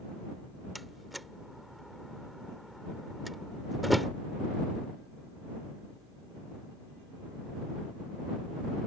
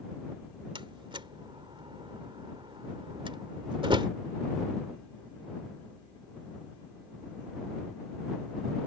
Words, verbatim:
(no speech)